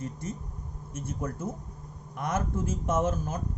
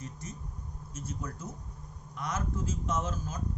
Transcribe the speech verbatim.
dt is equal to r to the power not